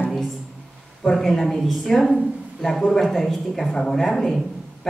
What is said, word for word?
porque en la medición la curva estadística favorable